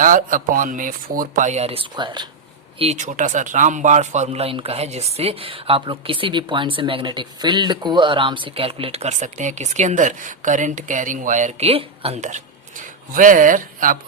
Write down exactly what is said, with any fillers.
Are upon में four pi are square. ये छोटा सा रामबाण फॉर्मूला इनका है, जिससे आप लोग किसी भी पॉइंट से मैग्नेटिक फील्ड को आराम से कैलकुलेट कर सकते हैं। किसके अंदर? करंट कैरिंग वायर के अंदर। वेयर आप